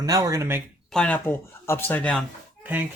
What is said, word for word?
Now we're going to make pineapple upside down pancakes.